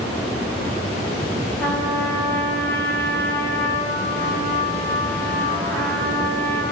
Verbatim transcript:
(no speech)